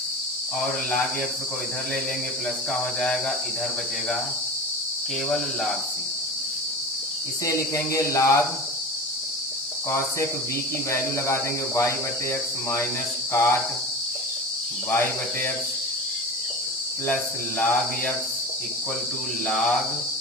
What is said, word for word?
और log f को इधर ले लेंगे, प्लस का हो जाएगा, इधर बचेगा केवल log c। इसे लिखेंगे log cosec v की वैल्यू लगा देंगे y बटे एक्स माइनस काट y बटे x plus log x equal to log